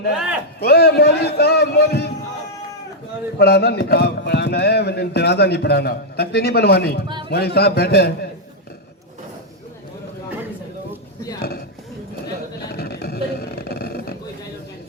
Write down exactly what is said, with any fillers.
ओए मौलवी साहब मौलवी नहीं पढ़ाना, निकाह पढ़ाना है, मैंने जनाजा नहीं पढ़ाना, तख्ती नहीं बनवानी। मौलवी साहब बैठे हैं।